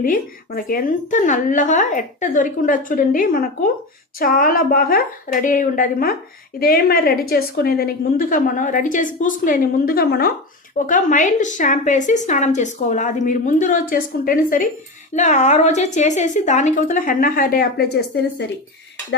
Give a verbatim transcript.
మనకి ఎంత నల్లగా ఎట్ట దొరికి ఉండదు చూడండి. మనకు చాలా బాగా రెడీ అయి ఉండదు మా. ఇదే మరి రెడీ చేసుకునేదానికి ముందుగా మనం రెడీ చేసి పూసుకునేది ముందుగా మనం ఒక మైల్డ్ షాంపూ వేసి స్నానం చేసుకోవాలి. అది మీరు ముందు రోజు చేసుకుంటేనే సరి, ఇలా ఆ రోజే చేసేసి దానికి అవతల హెన్నా హెయిర్ డే అప్లై చేస్తేనే సరి.